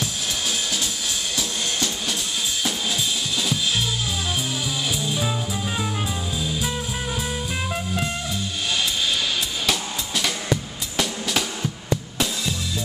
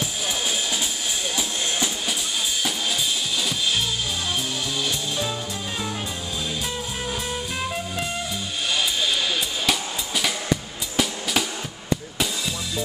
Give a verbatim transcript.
(no speech)